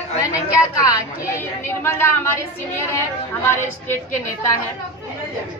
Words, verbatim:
मैंने क्या कहा कि निर्मला हमारे सीनियर है, हमारे स्टेट के नेता है।